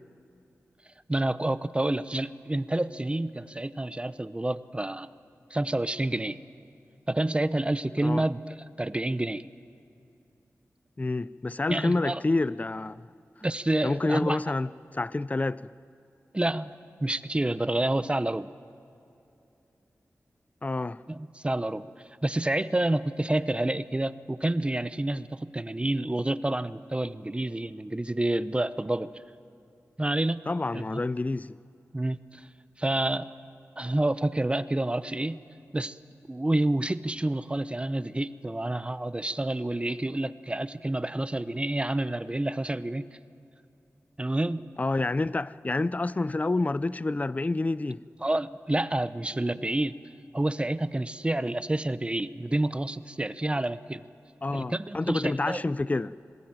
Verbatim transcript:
ما انا ك- كنت اقول لك من, من ثلاث سنين كان ساعتها مش عارف الدولار ب خمسة وعشرين جنيه، فكان ساعتها ال ألف كلمه اه. ب أربعين جنيه. امم بس ألف يعني كلمة ده الدولار كتير ده. بس ده ممكن ياخدوا هو مثلا ساعتين ثلاثة. لا مش كتير الدرجه، هو ساعه الا ربع. اه. ساعه الا ربع. بس ساعتها انا كنت فاكر هلاقي كده، وكان في يعني في ناس بتاخد ثمانين، وغير طبعا المحتوى الانجليزي، الانجليزي دي ضعف الضبط. ما علينا. طبعا ما هو ده إنجليزي. مم. ف هو فاكر بقى كده وما اعرفش ايه. بس و- وسبت الشغل خالص، يعني انا زهقت وانا هقعد اشتغل واللي يجي يقول لك ألف كلمه ب حداشر جنيه، ايه يا عم من أربعين ل حداشر جنيه. المهم. اه يعني انت يعني انت اصلا في الاول ما رضيتش بال أربعين جنيه دي. اه لا مش بال أربعين، هو ساعتها كان السعر الاساسي أربعين، ودي متوسط السعر فيها اعلى من كده. اللي كان اه انت بيدخل كنت ساعتها متعشم في كده.